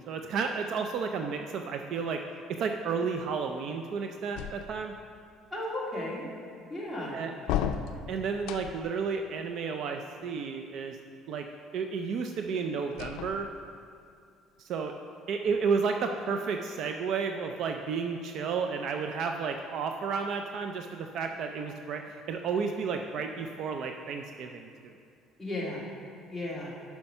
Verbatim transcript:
So it's kind of it's also like a mix of I feel like it's like early Halloween to an extent at that time. Oh, okay. Yeah. And, and then like literally Anime O I C is like it, it used to be in November, so it, it, it was like the perfect segue of like being chill, and I would have like off around that time just for the fact that it was right. It'd always be like right before like Thanksgiving too. Yeah, yeah.